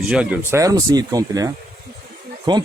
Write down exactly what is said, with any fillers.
Rica ediyorum. Sayar mısın Yiğit komple ya? Komple.